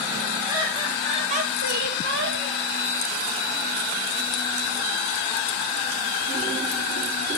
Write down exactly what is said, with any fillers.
(no speech)